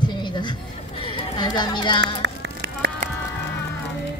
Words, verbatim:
감사합니다.